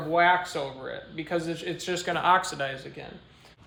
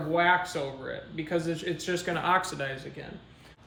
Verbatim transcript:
wax over it because it's just going to oxidize again.